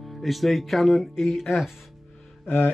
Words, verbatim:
is the Canon E F. Uh,